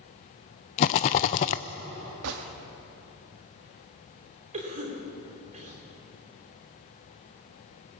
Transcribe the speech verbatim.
(no speech)